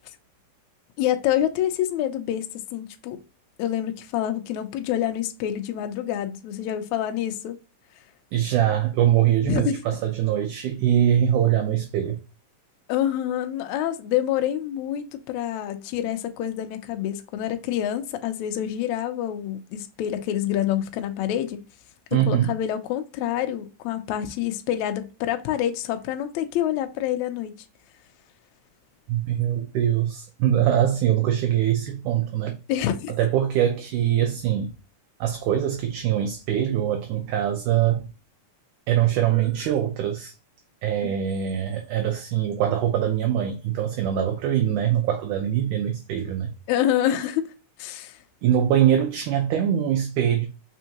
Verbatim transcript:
E até hoje eu tenho esses medo besta, assim, tipo, eu lembro que falavam que não podia olhar no espelho de madrugada. Você já ouviu falar nisso? Já eu morria de medo de passar de noite e olhar no espelho. Aham, nossa, demorei muito pra tirar essa coisa da minha cabeça. Quando eu era criança, às vezes eu girava o espelho, aqueles grandão que fica na parede, eu colocava Uhum. ele ao contrário, com a parte espelhada pra parede, só pra não ter que olhar pra ele à noite. Meu Deus. Assim, eu nunca cheguei a esse ponto, né? Até porque aqui, assim, as coisas que tinham espelho aqui em casa eram geralmente outras. É, era assim, o guarda-roupa da minha mãe. Então, assim, não dava pra eu ir, né, no quarto dela e me ver no espelho, né? Aham. E no banheiro tinha até um espelho.